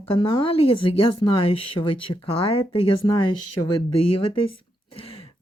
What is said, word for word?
каналі. Я знаю, що ви чекаєте, я знаю, що ви дивитесь.